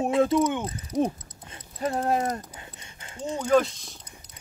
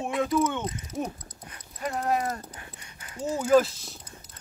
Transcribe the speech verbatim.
오, 야, 또, 오, 오, 살, 살, 살. 오, 야, 씨.